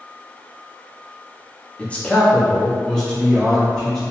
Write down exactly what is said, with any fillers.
Its capital was to be on Putumayo.